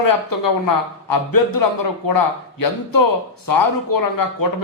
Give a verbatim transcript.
వ్యాప్తంగా ఉన్న అభ్యర్థులందరూ కూడా ఎంతో సానుకూలంగా కూటమి